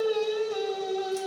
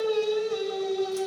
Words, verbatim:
(no speech)